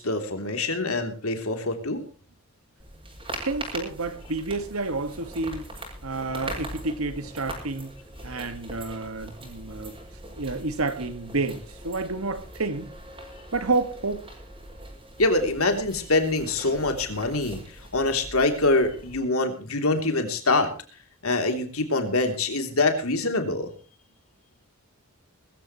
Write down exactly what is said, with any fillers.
the formation and play four four two? I think so, but previously I also seen uh, Ekitike starting and uh, mm, uh, yeah, Isak in bench. So I do not think, but hope, hope. Yeah, but imagine spending so much money on a striker you want you don't even start. Uh, you keep on bench. Is that reasonable?